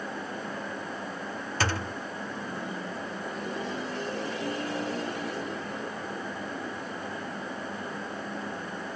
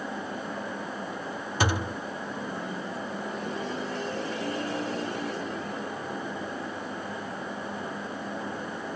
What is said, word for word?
(no speech)